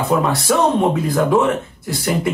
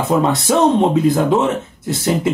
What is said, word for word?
a formação mobilizadora, se sentem